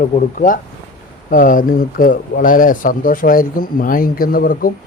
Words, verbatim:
കൊടുക്കുക. നിങ്ങൾക്ക് വളരെ സന്തോഷമായിരിക്കും. വാങ്ങിക്കുന്നവർക്കും